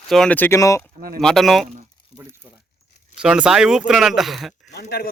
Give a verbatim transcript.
చూడండి chicken mutton చూడండి సాయి ఊపుతున్నాడంట